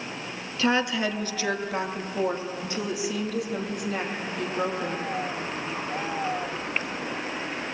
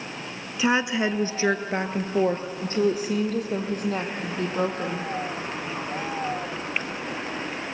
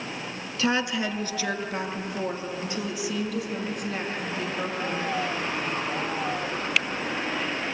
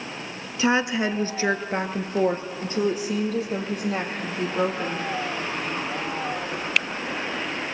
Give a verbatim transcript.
Tad's head was jerked back and forth until it seemed as though his neck would be broken.